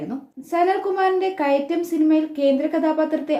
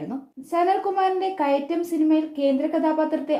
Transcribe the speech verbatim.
സനൽകുമാറിന്റെ കയറ്റം സിനിമയിൽ കേന്ദ്ര കഥാപാത്രത്തെ